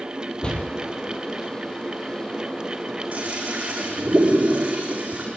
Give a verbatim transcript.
(no speech)